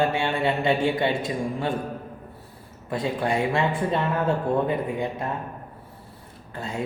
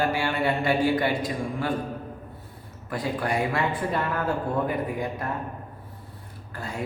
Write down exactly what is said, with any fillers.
തന്നെയാണ് രണ്ടടിയൊക്കെ അടിച്ച് നിന്നത്. പക്ഷെ ക്ലൈമാക്സ് കാണാതെ പോകരുത് കേട്ടാ. ക്ലൈ